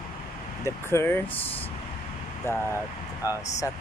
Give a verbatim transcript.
the curse that uh, Satan